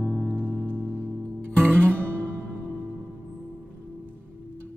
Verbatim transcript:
(no speech)